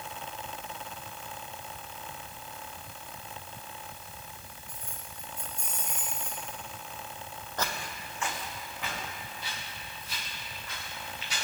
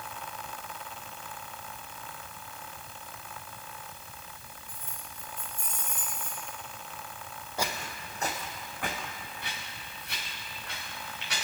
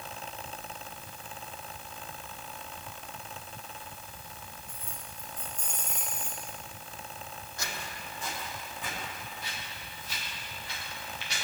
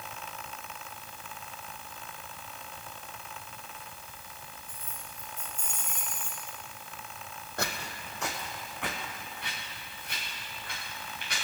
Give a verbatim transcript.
(no speech)